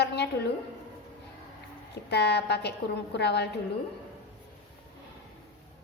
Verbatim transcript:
Telurnya dulu kita pakai kurung kurawal dulu.